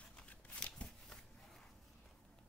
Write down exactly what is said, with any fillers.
(no speech)